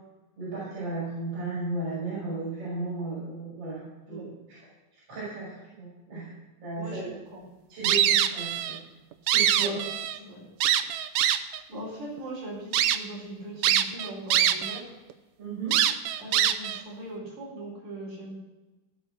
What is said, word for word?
de partir à la montagne ou à la mer, heu, clairement, heu, voilà, je Mmh. je préfère, tu vois? Ça Ouais, ça je comprends. tu décompresses. Et toi? Ouais. Bah, en fait, moi, j'habite dans une petite ville en bord de mer Mmh mh. avec une forêt autour, donc heu, j'aime